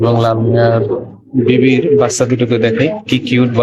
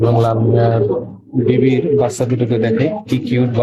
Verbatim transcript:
এবং লামিয়ার বেবির বাচ্চা দুটোকে দেখাই কি কিউট।